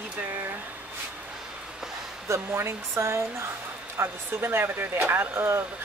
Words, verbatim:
either the Morning Sun or the Soothing Lavender. They're out of